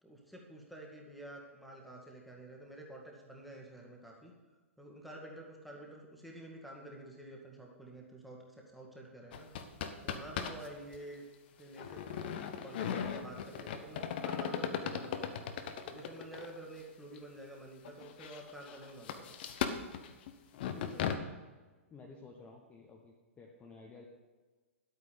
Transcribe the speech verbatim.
तो उससे पूछता है कि भैया आप माल कहाँ से लेके आ नहीं रहे, तो मेरे कॉन्टैक्ट्स बन गए हैं शहर में काफ़ी। तो उन कारपेंटर कुछ कारपेंटर उस एरिया में भी काम करेंगे, जिस एरिया में अपन शॉप खोलेंगे, तो साउथ साउथ साइड कह रहे हैं ना, तो वहाँ भी वो आएंगे, फिर लेके कॉन्टैक्ट करके बात करके लोकेशन बन जाएगा, फिर अपने एक फ्लो भी बन जाएगा मनी का, तो फिर और काम करने में बात। मैं भी सोच रहा हूँ कि अभी तूने आइडिया